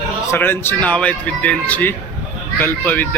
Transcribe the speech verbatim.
सगळ्यांची नाव आहेत विद्यांची. कल्पविद्या